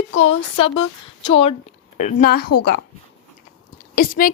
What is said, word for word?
को सब छोड़ना होगा। इसमें